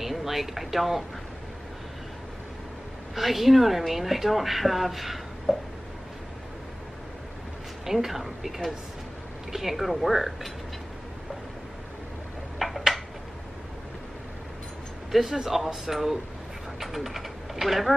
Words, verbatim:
Like, I don't, like, you know what I mean? I don't have income because I can't go to work. This is also fucking whatever